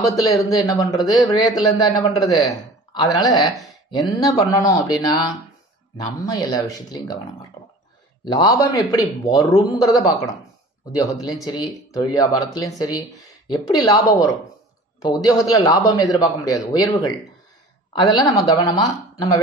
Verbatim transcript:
லாபத்துல இருந்து என்ன பண்றது, விரயத்துல இருந்தா என்ன பண்றது. அதனால என்ன பண்ணணும் அப்படின்னா நம்ம எல்லா விஷயத்துலையும் கவனமா இருக்கணும். லாபம் எப்படி வருங்கிறத பார்க்கணும். உத்தியோகத்திலையும் சரி, தொழில் வியாபாரத்திலையும் சரி, எப்படி லாபம் வரும். இப்போ உத்தியோகத்தில் லாபம் எதிர்பார்க்க முடியாது, உயர்வுகள், அதெல்லாம் நம்ம கவனமாக நம்ம